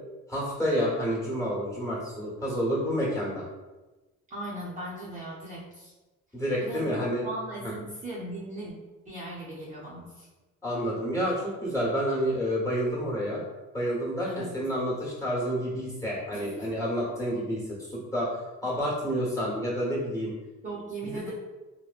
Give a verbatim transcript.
Haftaya hani cuma olur, cumartesi olur, pazar olur bu mekanda. Aynen bence de ya direkt. Direkt değil Biraz mi? böyle Hani doğanla heh, esintisi ya nimli bir yer gibi geliyor bana. anladım. Ya çok güzel. Ben hani e, bayıldım oraya. Bayıldım derken senin Evet. anlatış tarzın gibiyse hani hani anlattığın gibiyse tutup da abartmıyorsan ya da ne bileyim Yok yemin bizi ederim.